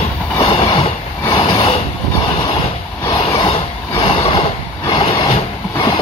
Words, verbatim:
(no speech)